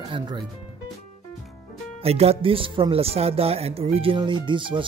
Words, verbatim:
Android. I got this from Lazada, and originally this was